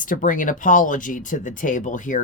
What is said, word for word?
to bring an apology to the table here